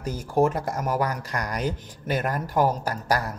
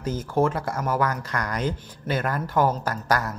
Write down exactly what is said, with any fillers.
ตีโค้ดแล้วก็เอามาวางขายในร้านทองต่าง